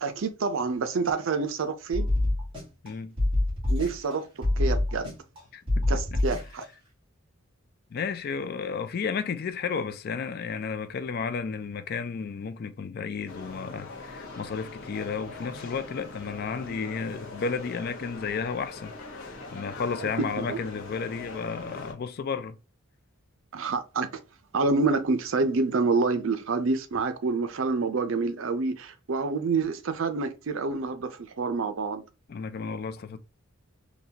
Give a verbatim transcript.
اكيد طبعا، بس انت عارف انا نفسي اروح فين؟ مم. نفسي اروح تركيا بجد كسياحه. ماشي، وفي اماكن كتير حلوه، بس يعني يعني انا بتكلم على ان المكان ممكن يكون بعيد ومصاريف كتيره، وفي نفس الوقت لا، طب ما انا عندي في بلدي اماكن زيها واحسن. لما اخلص يا عم على الاماكن اللي في بلدي يبقى ابص بره. حقك. على العموم انا كنت سعيد جدا والله بالحديث معاك، وفعلا الموضوع جميل قوي، واستفدنا كتير قوي النهارده في الحوار مع بعض. انا كمان والله استفدت.